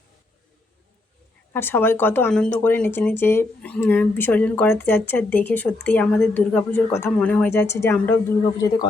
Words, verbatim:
আর সবাই কত আনন্দ করে নেচে নেচে বিসর্জন করাতে যাচ্ছে, আর দেখে সত্যিই আমাদের দুর্গাপুজোর কথা মনে হয়ে যাচ্ছে যে আমরাও দুর্গাপুজোতে